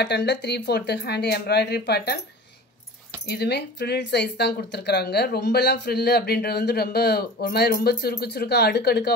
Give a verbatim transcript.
காட்டன்ல three fourth hand embroidery pattern. இதுமே frill size தான் கொடுத்துருக்காங்க. ரொம்பலாம் ஃப்ரில் அப்படின்றது வந்து ரொம்ப ஒரு மாதிரி ரொம்ப சுருக்கு சுருக்கா அடுக்கடுக்கா